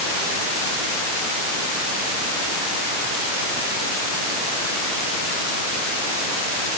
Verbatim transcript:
(no speech)